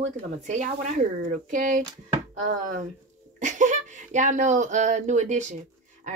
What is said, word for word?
because I'm gonna tell y'all what I heard, okay? Um, y'all know uh, New Edition.